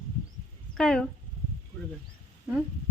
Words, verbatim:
काय हो